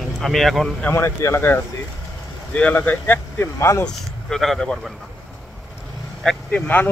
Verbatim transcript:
আমি এখন এমন একটি এলাকায় আছি যে এলাকায় একটি মানুষ কেউ দেখাতে পারবেন না, একটি মানুষ